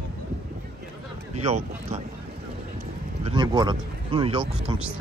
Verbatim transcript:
елку в том, вернее город, ну и елку в том числе.